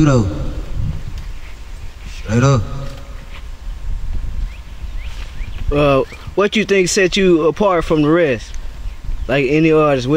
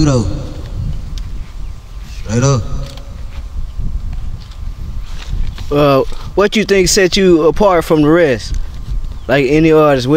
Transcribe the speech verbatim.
Đâu straight up. Uh, what you think set you apart from the rest? Like any artist?